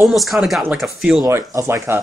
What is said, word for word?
almost kind of got like a feel like of like a